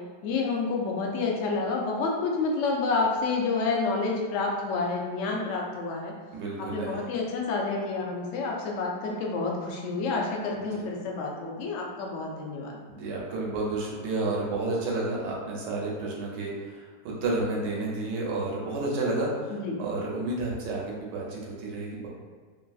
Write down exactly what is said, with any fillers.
ये हमको बहुत ही अच्छा लगा। बहुत कुछ मतलब आपसे जो है नॉलेज प्राप्त हुआ है, ज्ञान प्राप्त हुआ है। आपने बिल्कुल है। बहुत ही अच्छा साझा किया हमसे। आपसे बात करके बहुत खुशी हुई। आशा करती हूँ जी। फिर से बात होगी। आपका बहुत धन्यवाद। जी, आपका भी बहुत-बहुत शुक्रिया और बहुत अच्छा लगा, आपने सारे प्रश्नों के उत्तर हमें देने दिए और बहुत अच्छा लगा जी। और उम्मीद है आपसे आगे भी बातचीत होती रहेगी। ब